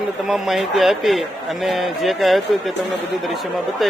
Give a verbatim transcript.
તમામ માહિતી આપી અને જે કાંઈ હતું તે તમને બધું દ્રશ્યમાં બતાવી.